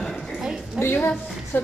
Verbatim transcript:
Do you have